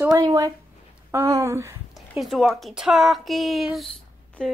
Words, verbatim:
So anyway, um, here's the walkie-talkies.